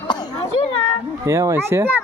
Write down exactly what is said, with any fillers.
એ હોય છે